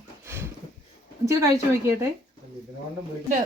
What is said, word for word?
ഇച്ചിരി കഴിച്ചു നോക്കിയട്ടെ.